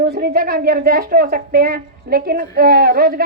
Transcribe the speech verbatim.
दूसरी जगह भी एडजस्ट हो सकते हैं, लेकिन रोजगार